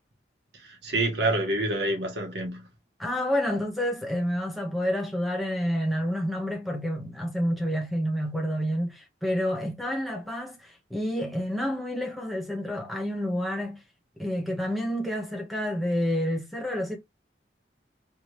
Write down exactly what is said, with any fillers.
Sí, claro, he vivido ahí bastante tiempo. Ah, bueno, entonces eh, me vas a poder ayudar en, en algunos nombres porque hace mucho viaje y no me acuerdo bien, pero estaba en La Paz y eh, no muy lejos del centro hay un lugar eh, que también queda cerca del Cerro de los Siete